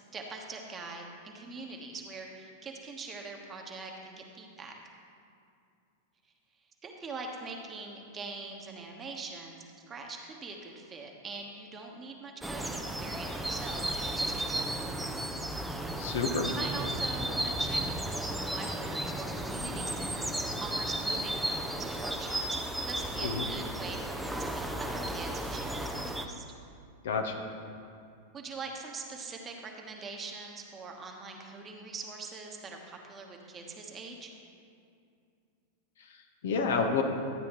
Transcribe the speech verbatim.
step-by-step guide, and communities where kids can share their project and get feedback. Cynthia likes making games and animations. Scratch could be a good fit, and you don't need much coding experience yourself to get started. You Super. might also want to check if your local library or community center offers coding clubs or workshops. Those can be a good way for you to meet other kids who share your interest. Gotcha. Would you like some specific recommendations for online coding resources that are popular with kids his age? Yeah. Well,